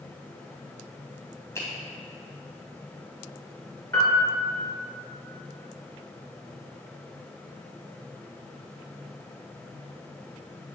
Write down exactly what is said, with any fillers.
(no speech)